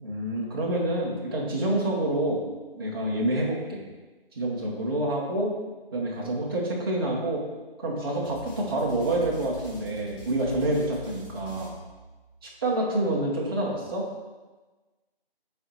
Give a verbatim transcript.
음, 그러면은 일단 지정석으로 내가 예매해볼게. 지정석으로 하고, 그다음에 가서 호텔 체크인하고, 그럼 가서 밥부터 바로 먹어야 될 것 같은데, 우리가 저녁에 도착하니까. 식당 같은 거는 좀 찾아봤어?